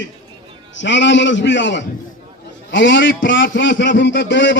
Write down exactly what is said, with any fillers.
सियाड़ा मानस भी आवे। हमारी प्रार्थना सिर्फ उनसे दो